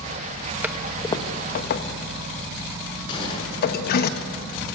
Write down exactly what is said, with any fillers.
(no speech)